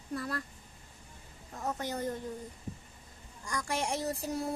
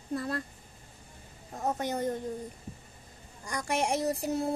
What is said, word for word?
Mama. Okay, oy, oy, oy. Okay, ayusin mo